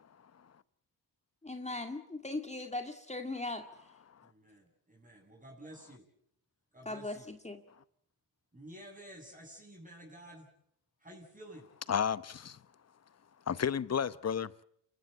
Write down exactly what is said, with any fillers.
Amen. Thank you. That just stirred me up. Amen. Amen. Well, God bless you. God, God bless, bless you. you too. Nieves, I see you, man of God. How you feeling? Uh, I'm feeling blessed, brother.